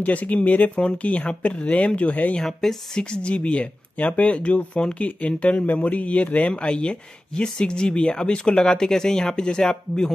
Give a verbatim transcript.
जैसे कि मेरे फ़ोन की यहाँ पे रैम जो है यहाँ पे सिक्स जी बी है, यहाँ पे जो फ़ोन की इंटरनल मेमोरी ये रैम आई है ये सिक्स जी बी है। अब इसको लगाते कैसे हैं, यहाँ पे जैसे आप भी